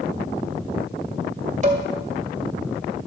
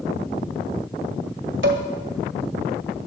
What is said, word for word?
(no speech)